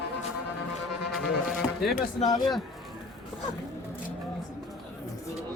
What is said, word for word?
İyi misin abi?